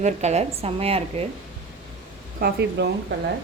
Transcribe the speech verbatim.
Silver colour செம்மையாக இருக்குது. Coffee brown colour.